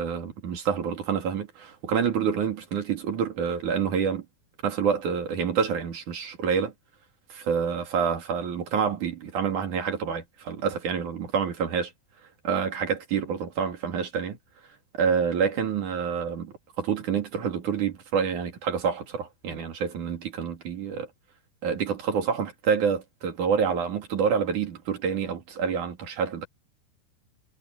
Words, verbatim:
مش سهل برضه، فانا فاهمك. وكمان البوردر لاين بيرسوناليتي ديس اوردر، لانه هي في نفس الوقت آه، هي منتشره، يعني مش مش قليله. ف... ف... فالمجتمع بي- بيتعامل معاها ان هي حاجه طبيعيه، فللاسف يعني المجتمع ما بيفهمهاش. آه، حاجات كتير برضه المجتمع ما بيفهمهاش تانية. آه، لكن آه، خطوتك ان انت تروح للدكتور دي في رايي يعني كانت حاجه صح بصراحه. يعني انا شايف ان انت كنت آه، دي كانت خطوه صح، ومحتاجه تدوري على، ممكن تدوري على بديل دكتور تاني، او تسالي عن ترشيحات